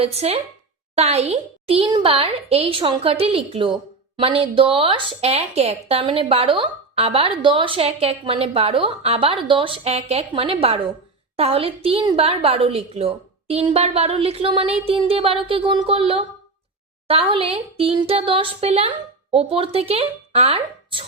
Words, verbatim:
হয়েছে, তাই তিনবার এই সংখ্যাটি লিখলো, মানে দশ এক এক, তার মানে বারো, আবার দশ এক এক মানে বারো, আবার দশ এক এক মানে বারো। তাহলে তিনবার বারো লিখলো, তিনবার বারো লিখলো মানে তিন দিয়ে বারোকে গুণ করলো। তাহলে তিনটা দশ পেলাম ওপর থেকে, আর